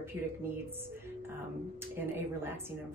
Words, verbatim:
therapeutic needs um, in a relaxing environment.